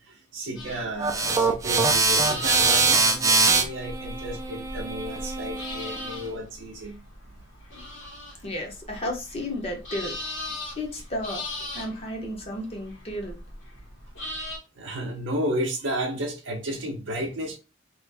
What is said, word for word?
Sika, I can just pick the move slightly and no one sees it. Yes, I have seen that tilt. It's the I'm hiding something tilt. No, it's the I'm just adjusting brightness.